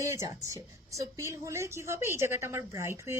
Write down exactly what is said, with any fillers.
হয়ে যাচ্ছে। সো পিল হলে কি হবে, এই জায়গাটা আমার ব্রাইট হয়ে